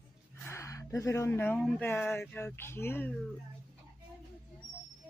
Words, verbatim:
The little gnome bag, how cute.